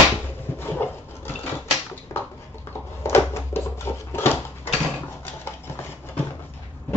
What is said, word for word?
(no speech)